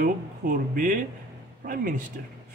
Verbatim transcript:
প্রয়োগ করবে prime minister.